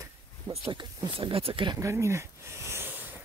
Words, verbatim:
Mă, stai că mi se agață creanga în mine.